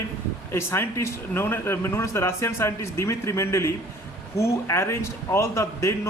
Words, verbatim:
a scientist known as, uh, known as the Russian scientist Dmitry Mendeleev, who arranged all the then known